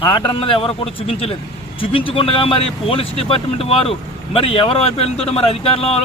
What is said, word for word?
Order అన్నది ఎవరు కూడా చూపించలేదు. చూపించకుండా మరి పోలీస్ డిపార్ట్మెంట్ వారు మరి ఎవరి వైపు వెళ్తుంటే మరి అధికారులు